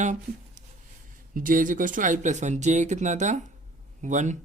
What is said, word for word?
आप जे is equal to I plus one, जे कितना था वन,